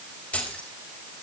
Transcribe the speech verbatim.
(no speech)